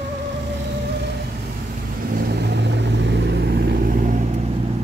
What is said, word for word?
(no speech)